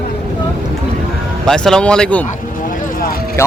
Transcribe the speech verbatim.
ভাই আসসালামু আলাইকুম।